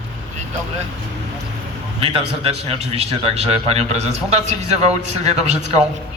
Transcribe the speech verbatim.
Dzień dobry. Witam serdecznie oczywiście także panią prezes Fundacji Widzę w ulicy Sylwię Dobrzycką.